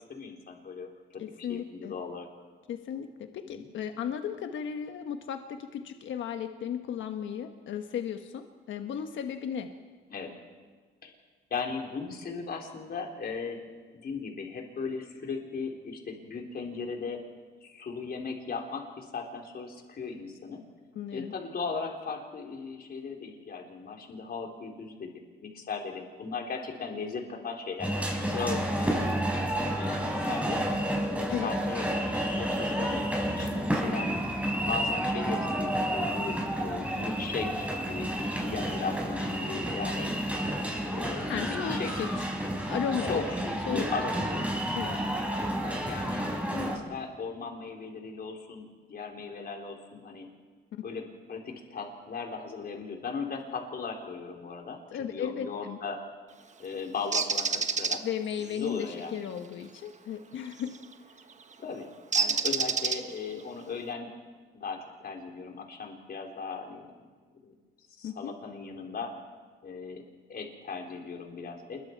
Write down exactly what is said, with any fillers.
Değil mi insan böyle pratik bir şey yapınca Kesinlikle. doğal olarak? Kesinlikle. Peki, eee, anladığım kadarıyla mutfaktaki küçük ev aletlerini kullanmayı, ııı, seviyorsun. Eee, bunun sebebi ne? Evet. Yani, bunun sebebi aslında, eee, dediğim gibi hep böyle sürekli, işte, büyük tencerede sulu yemek yapmak bir saatten sonra sıkıyor insanı. E, Anlıyorum. tabii doğal olarak farklı, iii, şeylere de ihtiyacım var. Şimdi hava fritöz dedim, mikser dedim. Bunlar gerçekten lezzet katan şeyler. Yani mikser alıyorsun, eee, mikserle, eee, salçaları yapıyorsun, işte, bazen şey de yapıyorum, böyle bu, eee, milkshake, eee, değişik yerlerde alabilirsiniz böyle yerleri. Ha, soğuk Milkshake süt, aromalı, soğuk süt, bir soğuk aromalı, evet. eee, mesela orman meyveleriyle olsun, diğer meyvelerle olsun, hani, Hı hı. böyle pratik tatlılar da hazırlayabiliyoruz. Ben onu biraz tatlı olarak görüyorum bu arada. Tabii, Çünkü yo elbette. yoğurtla, eee, balla falan karıştırarak Ve güzel meyvenin de oluyor yani. şekeri olduğu için. Tabii. Yani özellikle, eee, onu öğlen daha çok tercih ediyorum. Akşam biraz daha, hani, eee, Hı hı. salatanın yanında, eee, et tercih ediyorum, biraz et.